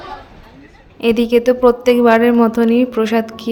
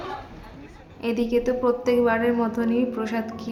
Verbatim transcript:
এদিকে তো প্রত্যেকবারের মতনই প্রসাদ